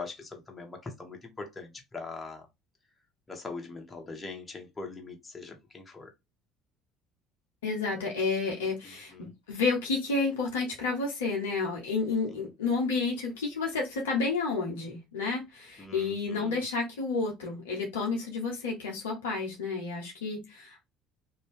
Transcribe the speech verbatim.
Acho que isso também é uma questão muito importante pra pra saúde mental da gente, é impor limites, seja com quem for. Exato, eh eh, Uhum. ver o que que é importante pra você, né, o em em em no ambiente, o que que você você tá bem aonde, né, e não Uhum. deixar que o outro, ele tome isso de você, que é a sua paz, né, e acho que